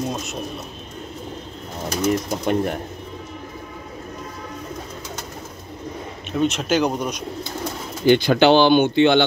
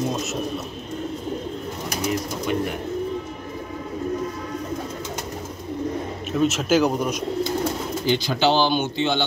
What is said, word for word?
माशाल्लाह। और ये इसका पंजा है। अभी छठे कबूतर, ये छठा हुआ मोती वाला